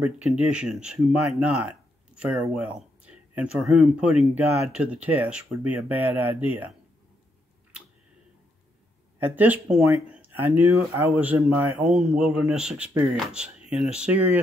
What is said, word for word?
conditions who might not fare well, and for whom putting God to the test would be a bad idea. At this point, I knew I was in my own wilderness experience, in a serious